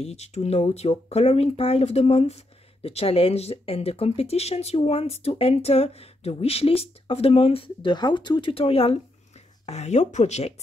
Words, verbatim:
to note your coloring pile of the month, the challenge and the competitions you want to enter, the wish list of the month, the how-to tutorial, uh, your projects,